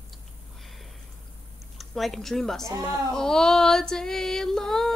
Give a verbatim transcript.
Like Dream Busting, man. All day long.